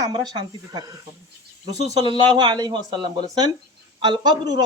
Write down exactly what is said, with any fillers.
আমরা শান্তিতে থাকতে পারবো। রাসূল সাল্লাল্লাহু আলাইহি ওয়াসাল্লাম বলেছেন, আল কবরু